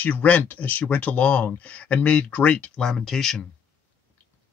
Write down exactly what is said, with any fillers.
She rent as she went along, and made great lamentation.